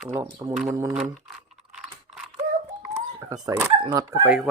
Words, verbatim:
ลองก็หมุนหมุนหมุนหมุนแล้วก็ใส่น็อตเข้าไป